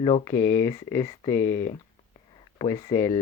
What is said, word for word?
lo que es este, pues el,